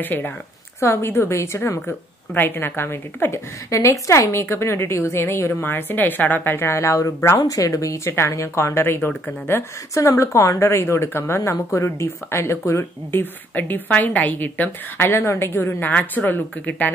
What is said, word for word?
ഷെയ്ഡാണ്. സോ ഇത് ഉപയോഗിച്ചിട്ട് നമുക്ക് ബ്രൈറ്റൻ ആക്കാൻ വേണ്ടിയിട്ട് പറ്റും. നെക്സ്റ്റ് ഐ മേക്കപ്പിന് വേണ്ടിയിട്ട് യൂസ് ചെയ്യുന്ന ഈ ഒരു മാഴ്സിന്റെ ഐ ഷാഡോ പാലറ്റാണ്. അതിൽ ആ ഒരു ബ്രൗൺ ഷെയ്ഡ് ഉപയോഗിച്ചിട്ടാണ് ഞാൻ കോണ്ടർ ചെയ്ത് കൊടുക്കുന്നത്. സോ നമ്മൾ കോണ്ടർ ചെയ്ത് കൊടുക്കുമ്പോൾ നമുക്കൊരു ഡിഫ് ഒരു ഡിഫ് ഡിഫൈൻഡ് ഐ കിട്ടും. അല്ലെന്നുണ്ടെങ്കിൽ ഒരു നാച്ചുറൽ ലുക്ക് കിട്ടാൻ